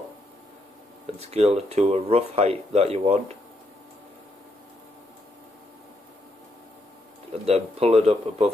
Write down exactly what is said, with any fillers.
and scale it to a rough height that you want, and then pull it up above